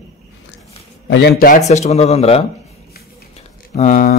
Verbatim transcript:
again tax ಎಷ್ಟು ಬಂದದಂದ್ರೆ